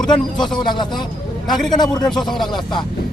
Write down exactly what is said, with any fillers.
बुरधण सोसावं लागला असता, नागरिकांना बुरधण सोसावं लागला असता.